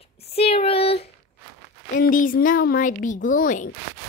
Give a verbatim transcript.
Sarah, and these now might be glowing.